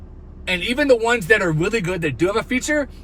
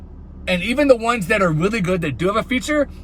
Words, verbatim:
And even the ones that are really good that do have a feature,